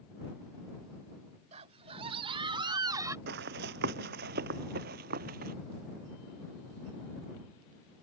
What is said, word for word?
(no speech)